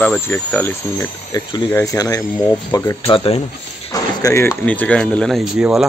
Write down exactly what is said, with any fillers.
बारह बज के इकतालीस मिनट। एक्चुअली गाइस यहाँ ना ये मॉप बकेट आता है ना, इसका ये नीचे का हैंडल है ना, ये वाला